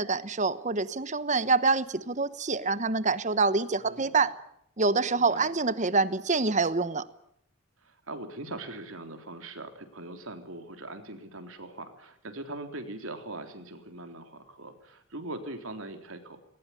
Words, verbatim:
的感受，或者轻声问要不要一起透透气，让他们感受到理解和陪伴。有的时候，安静的陪伴比建议还有用呢。啊，我挺想试试这样的方式啊，陪朋友散步或者安静听他们说话，感觉他们被理解后啊，心情会慢慢缓和。如果对方难以开口，